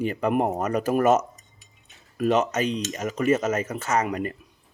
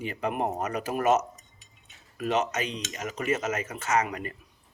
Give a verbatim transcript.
เนี่ยปลาหมอเราต้องเลาะเลาะไอ้อะไรเขาเรียกอะไรข้างๆมันเนี่ย